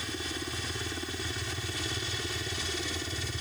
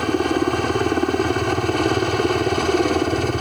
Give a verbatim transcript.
(no speech)